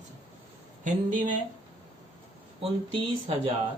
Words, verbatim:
हिंदी में उनतीस हजार